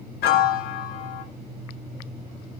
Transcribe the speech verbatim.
(no speech)